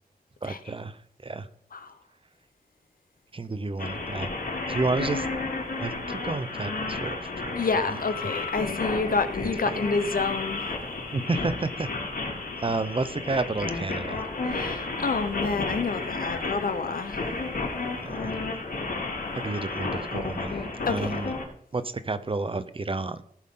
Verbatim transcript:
But uh, yeah, I can give you one back. Do you want to just like keep going with candles first? Yeah, okay. I see you got you got in the zone. um, what's the capital of Canada? Oh man, I know that. Ottawa. Uh, I'll give you the more difficult one. Okay. Um, what's the capital of Iran?